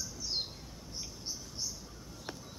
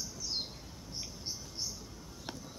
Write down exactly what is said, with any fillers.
(no speech)